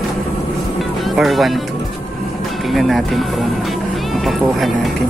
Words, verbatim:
or one two. Tingnan natin kung mapakuha natin.